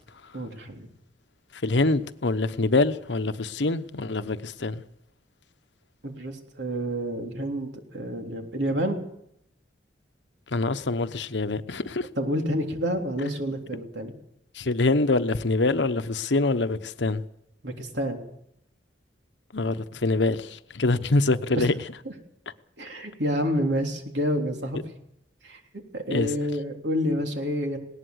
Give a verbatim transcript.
قول يا حبيبي. في الهند ولا في نيبال ولا في الصين ولا في باكستان؟ إيفرست، آه الهند، آه الياب- اليابان. انا اصلا ما قلتش اليابان. طب قول تاني كده، معلش أقول لك تاني تاني. في الهند ولا في نيبال ولا في الصين ولا باكستان؟ باكستان. غلط، في نيبال. كده اتنين صفر ليا. يا عم ماشي، جاوب يا صاحبي. اسأل. آه قول لي يا باشا، إيه